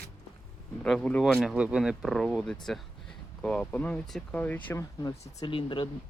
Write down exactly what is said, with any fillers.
Регулювання глибини проводиться клапаном відсікаючим на всі циліндри